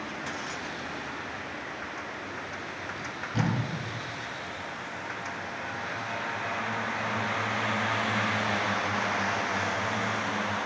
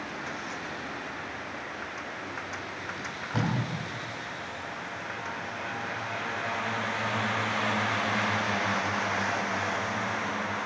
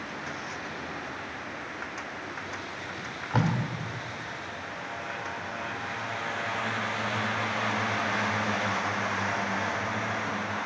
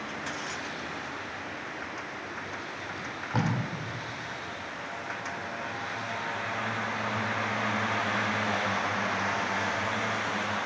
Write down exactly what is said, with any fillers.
(no speech)